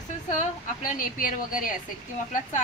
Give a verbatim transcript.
असं आपला नेपियर वगैरे असेल किंवा आपला